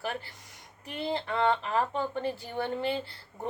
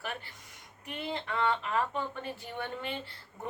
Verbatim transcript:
कर कि आप अपने जीवन में ग्रो